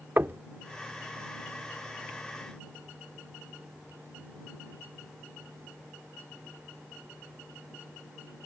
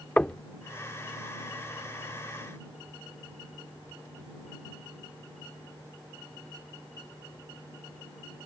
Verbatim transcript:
(no speech)